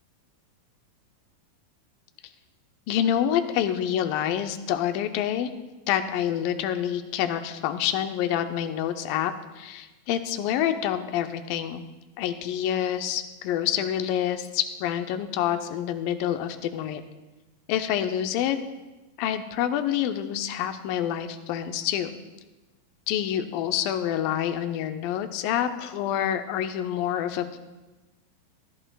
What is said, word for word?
You know what I realized the other day? That I literally cannot function without my notes app. It's where I dump everything: ideas, grocery lists, random thoughts in the middle of the night. If I lose it, I'd probably lose half my life plans too. Do you also rely on your notes app, or are you more of a